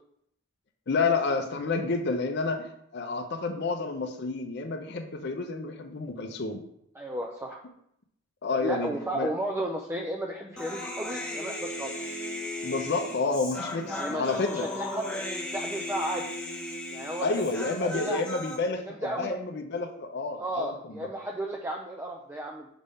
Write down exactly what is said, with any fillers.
لا لا استحملك جدا، لان انا اعتقد معظم المصريين يا اما بيحب فيروز يا اما بيحب ام كلثوم. ايوه صح. اه لا يعني وفع... ما ومعظم المصريين يا اما بيحب فيروز قوي يا ما يحبش خالص. بالظبط اه، هو مفيش ميكس يعني ما على مش فكره. هتلاقي حد في حد ينفع عادي. يعني هو ايوه، يا اما بي... يا اما بيبالغ في جامده حبها قوي. يا اما بيبالغ في اه اه في اه يا اما حد حبها. يقول لك يا عم ايه القرف ده يا عم.